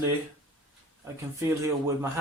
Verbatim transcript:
I can feel here with my